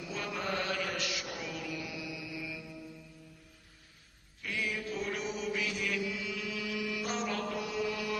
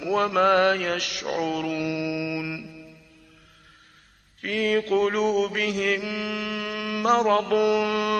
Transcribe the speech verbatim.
وما يشعرون في قلوبهم مرض